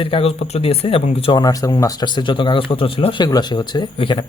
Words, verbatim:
কাগজপত্র দিয়েছে এবং কিছু অনার্স এবং মাস্টার্সের যত কাগজপত্র ছিল সেগুলো সে হচ্ছে ওইখানে